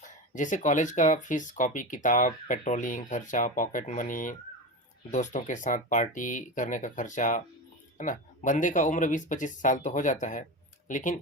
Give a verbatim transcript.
जैसे कॉलेज का fees, copy किताब, पेट्रोलिंग खर्चा, पॉकेट मनी, दोस्तों के साथ पार्टी करने का खर्चा, है ना। बंदे का उम्र बीस पच्चीस साल तो हो जाता है, लेकिन